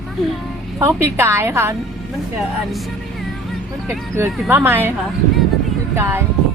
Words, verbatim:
ท้องปีกายค่ะมันเกิดอันมันเกิดเกิดขึ้นมาใหม่ค่ะปีกาย